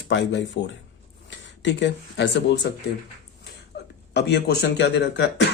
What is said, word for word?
Five by four है, ठीक है, ऐसे बोल सकते हैं। अब ये क्वेश्चन क्या दे रखा है,